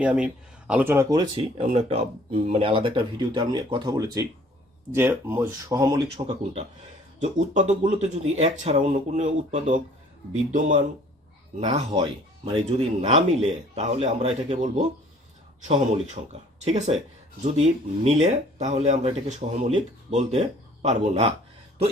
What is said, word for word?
আমি আলোচনা করেছি, অন্য একটা মানে আলাদা একটা ভিডিওতে আমি কথা বলেছি যে সহমৌলিক সংখ্যা কোনটা। যে উৎপাদকগুলোতে যদি এক ছাড়া অন্য কোনো উৎপাদক বিদ্যমান না হয়, মানে যদি না মিলে, তাহলে আমরা এটাকে বলবো সহমৌলিক সংখ্যা। ঠিক আছে, যদি মিলে তাহলে আমরা এটাকে সহমৌলিক বলতে পারবো না।